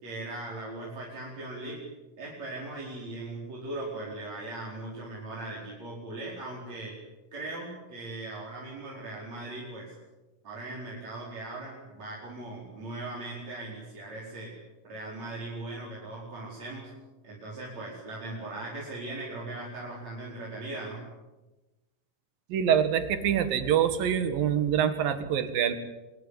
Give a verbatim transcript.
que era la UEFA Champions League. Esperemos y en un futuro pues le vaya mucho mejor al equipo culé, aunque creo que ahora mismo el Real Madrid, pues ahora en el mercado que abra, va como nuevamente a iniciar ese Real Madrid bueno que todos conocemos. Entonces pues la temporada que se viene creo que va a estar bastante entretenida, ¿no? Sí, la verdad es que fíjate, yo soy un gran fanático del Real